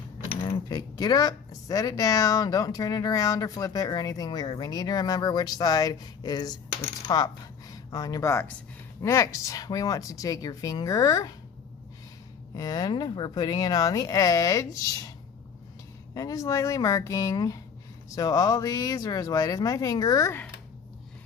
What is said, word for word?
And pick it up, set it down. Don't turn it around or flip it or anything weird. We need to remember which side is the top on your box. Next, we want to take your finger and we're putting it on the edge and just lightly marking. So all these are as wide as my finger.